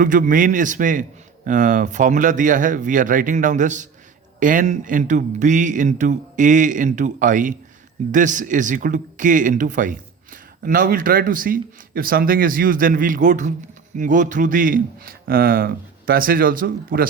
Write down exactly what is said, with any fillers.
जो मेन इसमें फॉर्मूला दिया है, we are writing down this, N into B into A into I, this is equal to के into five. Now we'll try to see if something is used, then we'll go to go through the uh, passage also. पूरा